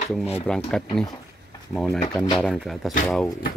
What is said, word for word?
Cung mau berangkat nih, mau naikkan barang ke atas perahu itu.